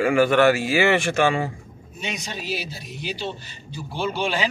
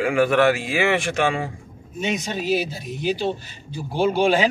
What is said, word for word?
नजर आ रही है शैतान? नहीं सर, ये इधर है, ये तो जो गोल गोल है